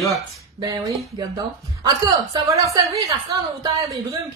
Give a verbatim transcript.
Ben oui, regarde donc. En tout cas, ça va leur servir à se rendre aux terres des brumes.